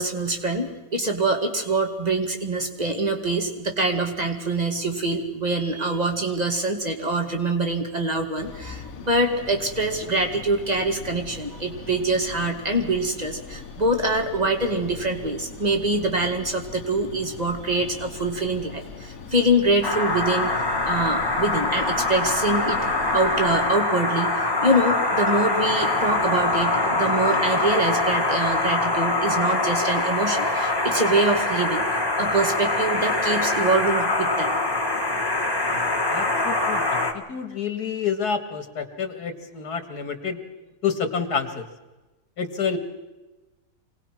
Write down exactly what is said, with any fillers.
personal strength. It's about it's what brings inner spa- inner peace, the kind of thankfulness you feel when uh, watching a sunset or remembering a loved one. But expressed gratitude carries connection. It bridges heart and builds trust. Both are vital in different ways. Maybe the balance of the two is what creates a fulfilling life. Feeling grateful within, uh, within, and expressing it out, outwardly. You know, the more we talk about it, the more I realize grat- uh, gratitude is not just an emotion, it's a way of living, a perspective that keeps evolving with time. Absolutely. Gratitude really is a perspective. It's not limited to circumstances. It's a